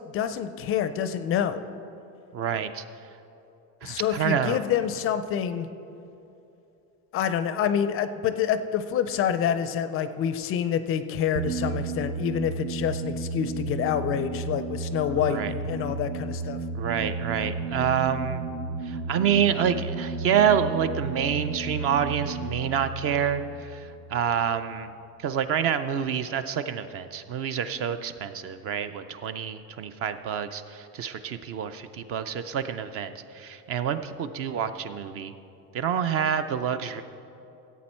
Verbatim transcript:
doesn't care, doesn't know. Right. So if you know. give them something, I don't know. I mean, but the, the flip side of that is that, like, we've seen that they care to some extent, even if it's just an excuse to get outraged, like with Snow White right. and all that kind of stuff. Right, right. Um, I mean, like, yeah, like the mainstream audience may not care. Um, because like right now, movies, that's like an event. Movies are so expensive, right? What, twenty, twenty-five bucks just for two people, or fifty bucks. So it's like an event. And when people do watch a movie, they don't have the luxury